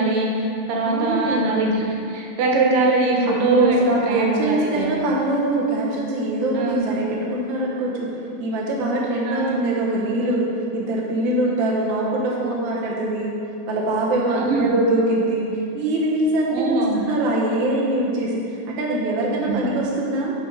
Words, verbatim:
చేయాలి? తర్వాత దాన్ని రకరకాల ఈ ఫోటోలు అవును. అసలు పెట్టడం గాని క్యాప్షన్స్‌కైనా ఇలాంటివి. పర్లేదు. క్యాప్షన్స్ ఏదో ఒకటి ఆ! సరే పెట్టుకుంటున్నారనుకోవచ్చు. ఈ మధ్య బాగా ట్రెండ్ ఆ! అవుతుంది ఏదో ఒక రీలు. ఇద్దరు పిల్లులుంటారు. నవ్వుకుంటా ఫోను మాట్లాడుతది. వాళ్ళ పాపేమో ఆ ఆహా! గిన్నెలో దూకిద్ది. ఈ రీల్స్ అన్నీ ఓహో! తీస్తున్నారు. ఆ ఏఐని యూజ్ చేసి. అంటే అది ఎవరికైనా పనికొస్తుందా?